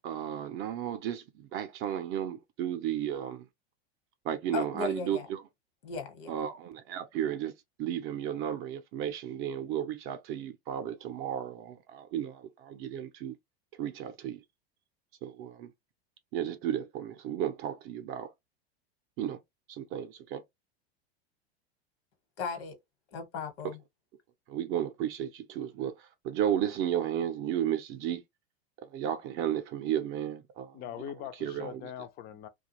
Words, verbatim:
Uh, no, just back channeling him through the um, like you Oh, know how yeah, you yeah, do it, yeah. Joe, Yeah, yeah. uh, on the app here, and just leave him your number information. Then we'll reach out to you probably tomorrow. I'll, you know, I'll, I'll get him to to reach out to you. So um, yeah, just do that for me. So we're gonna talk to you about you know some things. Okay. Got it. No Okay. problem. And we're gonna appreciate you too as well. But Joe, this in your hands, and you and Mister G, uh, y'all can handle it from here, man. Uh, No, we y'all want about to to carry on shut with this down thing. for the night.